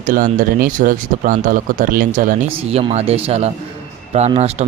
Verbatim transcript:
రైతులందరినీ సురక్షిత ప్రాంతాలకు తరలించాలని సీఎం ఆదేశాల ప్రాణ నష్టం